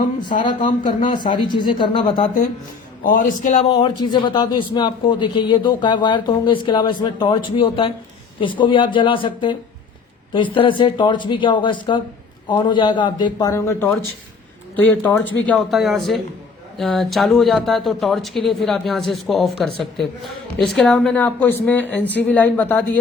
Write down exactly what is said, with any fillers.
हम सारा काम करना, सारी चीजें करना बताते हैं। और इसके अलावा और चीजें बता दो, इसमें आपको देखिए ये दो वायर तो होंगे, इसके अलावा इसमें टॉर्च भी होता है, तो इसको भी आप जला सकते हैं। तो इस तरह से टॉर्च भी क्या होगा, इसका ऑन हो जाएगा, आप देख पा रहे होंगे टॉर्च। तो ये टॉर्च भी क्या होता है, यहाँ से चालू हो जाता है। तो टॉर्च के लिए फिर आप यहाँ से इसको ऑफ कर सकते हैं। इसके अलावा मैंने आपको इसमें एनसीबी लाइन बता दी है।